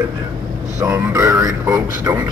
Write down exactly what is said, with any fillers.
Some buried folks don't